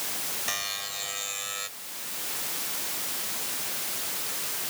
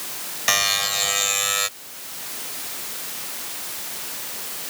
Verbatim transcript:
(no speech)